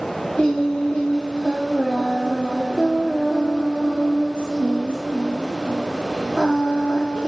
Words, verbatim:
(no speech)